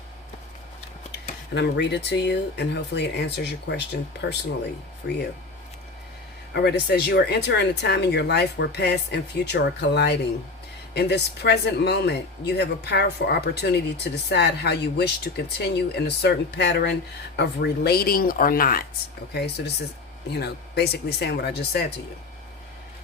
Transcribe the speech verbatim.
And I'm going to read it to you, and hopefully it answers your question personally for you. All right, it says, you are entering a time in your life where past and future are colliding. In this present moment, you have a powerful opportunity to decide how you wish to continue in a certain pattern of relating or not. Okay, so this is, you know, basically saying what I just said to you.